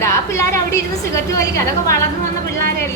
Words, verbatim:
ആ പിള്ളേർ അവിടെ ഇരുന്ന് സിഗരറ്റ് വലിക്കുക, അതൊക്കെ വളർന്നു വന്ന പിള്ളേരല്ലേ.